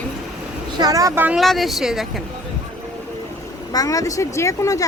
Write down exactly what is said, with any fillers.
সারা বাংলাদেশে দেখেন, বাংলাদেশের যে কোনো